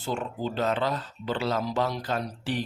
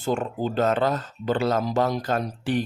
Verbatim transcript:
Unsur udara berlambangkan tiga.